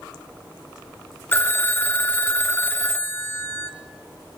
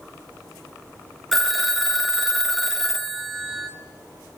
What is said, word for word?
(no speech)